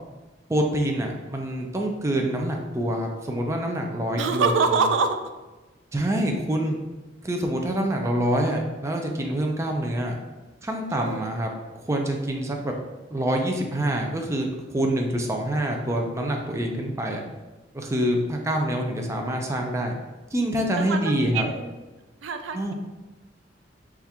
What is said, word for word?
โปรตีนน่ะมันต้องเกินน้ำหนักตัวครับสมมุติว่าน้ำหนักร้อยกิโลกรัมใช่คุณคือสมมุติถ้าน้ำหนักเราร้อยอะแล้วเราจะกินเพิ่มกล้ามเนื้อขั้นต่ำอะครับควรจะกินสักแบบร้อยยี่สิบห้าก็คือคูณหนึ่งจุดสองห้าตัวน้ำหนักตัวเองขึ้นไปอะก็คือถ้ากล้ามเนื้อมันถึงจะสามารถสร้างได้ยิ่งถ้าจะให้ดีครับถ้าถ้า